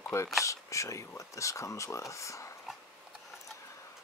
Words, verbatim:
Quick, show you what this comes with.